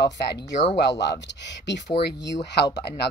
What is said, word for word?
fed, you're well loved before you help another